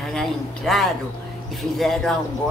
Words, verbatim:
Era entraram e fizeram algo.